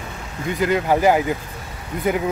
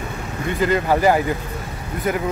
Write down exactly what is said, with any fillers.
दुई सौ रुपियाँ फाल्दै आइदियो दुई सौ रुपियाँ